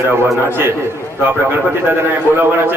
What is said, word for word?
બોલાવવાના છે તો આપણે ગણપતિ દાદાને બોલાવવાના છે।